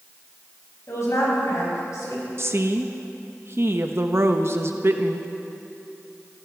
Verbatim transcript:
It was not a crack. See? See? He of the rose is bitten.